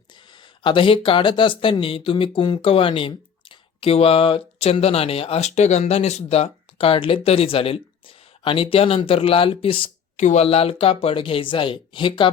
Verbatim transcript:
आता हे काढत असताना तुम्ही कुंकवाने किंवा चंदनाने अष्टगंधाने सुद्धा काढले तरी चालेल. आणि त्यानंतर लाल पीस किंवा लाल कापड घ्यायचं आहे. हे कापड